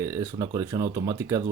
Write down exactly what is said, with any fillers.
Es una conexión automática